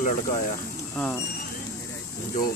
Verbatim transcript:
लड़का आया हाँ जो